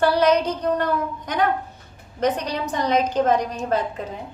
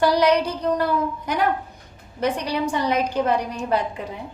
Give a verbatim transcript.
Sunlight ही क्यों ना हो, है ना। बेसिकली हम सनलाइट के बारे में ही बात कर रहे हैं।